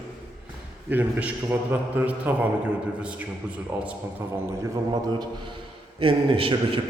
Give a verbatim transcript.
iyirmi beş kvadratdır. Tavanı gördüyünüz kimi bu cür alçıpan tavanla yığılmadır. Enli şəbəkə